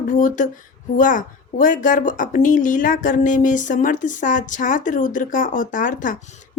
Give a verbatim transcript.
भूत हुआ। वह गर्भ अपनी लीला करने में समर्थ साक्षात रुद्र का अवतार था।